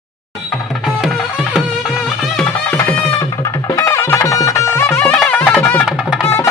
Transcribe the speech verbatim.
(no speech)